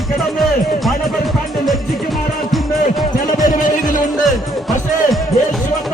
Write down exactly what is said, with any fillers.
പല പേർ കണ്ണ് ലജ്ജിക്ക് മാറാക്കുന്ന ചില പേര് ഇതിലുണ്ട്. പക്ഷേ യേശു